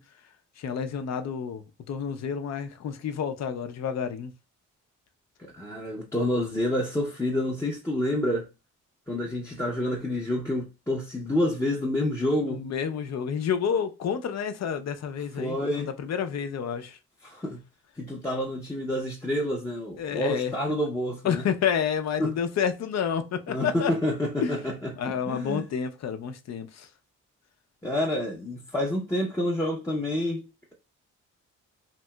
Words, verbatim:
Tinha lesionado o tornozelo, mas consegui voltar agora devagarinho. Cara, o tornozelo é sofrido. Eu não sei se tu lembra quando a gente tava jogando aquele jogo que eu torci duas vezes no mesmo No jogo. mesmo jogo. A gente jogou contra, né, essa, dessa vez aí. Da Foi. primeira vez, eu acho. Que tu tava no time das estrelas, né? O É, All-Star do Bosco, né? é, mas não deu certo não. Ah, mas bom tempo, cara, bons tempos. Cara, e faz um tempo que eu não jogo também.